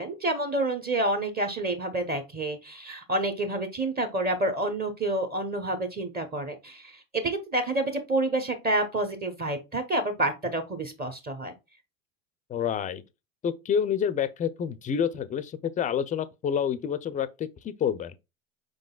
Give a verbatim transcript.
যেমন ধরুন যে অনেকে আসলে এভাবে দেখে, অনেকে এভাবে চিন্তা করে, আবার অন্য কেউ অন্যভাবে চিন্তা করে। এতে কিন্তু দেখা যাবে যে পরিবেশে একটা পজিটিভ ভাইব থাকে, আবার বার্তাটাও খুব স্পষ্ট হয়। রাইট। তো কেউ নিজের ব্যাখ্যায় খুব দৃঢ় থাকলে সেক্ষেত্রে আলোচনা খোলা ও ইতিবাচক রাখতে কি করবেন?